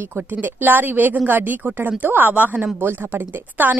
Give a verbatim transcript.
కొట్టింది. లారీ వేగంగా ఢీ కొట్టడంతో ఆ వాహనం బోల్తా పడింది. స్థానిక